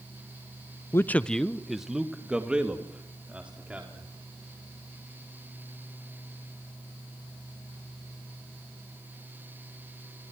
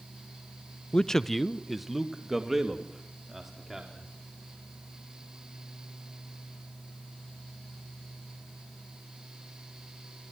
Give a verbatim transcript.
Which of you is Luke Gavrilov? Asked the captain.